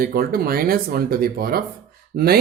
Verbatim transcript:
equal to minus one to the power of nine.